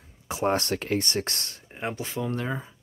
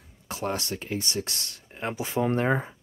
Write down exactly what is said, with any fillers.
classic Asics Amplifoam there.